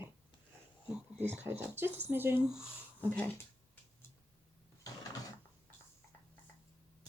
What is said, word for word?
Okay. I'll put these cards up just a smidgen. Okay.